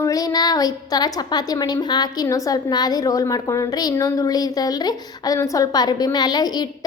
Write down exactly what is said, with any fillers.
ಉಳ್ಳಿನ ಈ ಥರ ಚಪಾತಿ ಮಣಿ ಹಾಕಿ ಇನ್ನೊಂದು ಸ್ವಲ್ಪ ನಾದಿ ರೋಲ್ ಮಾಡ್ಕೊಂಡ್ರಿ. ಇನ್ನೊಂದು ಉಳ್ಳಿ ಇರ್ತದಲ್ರಿ ಅದನ್ನೊಂದು ಸ್ವಲ್ಪ ಅರ್ಬಿ ಮೇಲೆ ಇಟ್ಟು